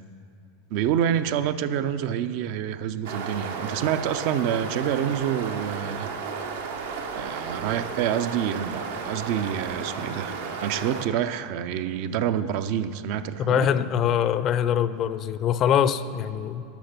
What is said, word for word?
بيقولوا يعني ان شاء الله تشابي الونزو هيجي هيظبط الدنيا. انت سمعت اصلا تشابي الونزو رايح قصدي قصدي اسمه ايه ده انشيلوتي رايح يدرب البرازيل؟ سمعت رايح اه رايح يدرب البرازيل، هو خلاص يعني